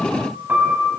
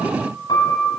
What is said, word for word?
(no speech)